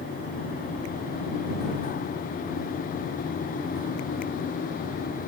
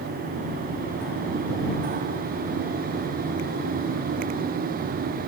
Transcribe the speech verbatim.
(no speech)